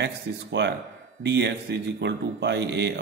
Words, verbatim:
x square D x is equal to pi A